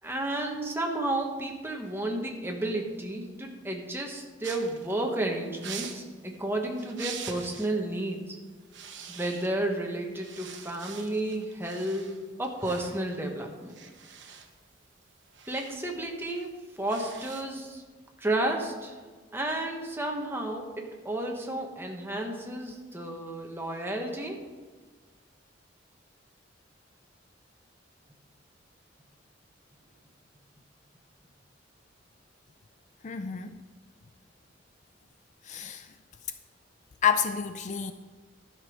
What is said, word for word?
And somehow people want the ability to adjust their work arrangements according to their personal needs, whether related to family, health, or personal development. Flexibility fosters trust, and somehow it also enhances the loyalty. Absolutely.